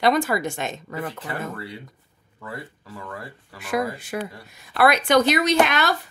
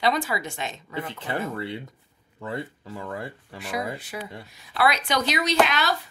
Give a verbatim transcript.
That one's hard to say. If you can read, right? Am I right? Am sure, I right? Sure, sure. Yeah. All right, so here we have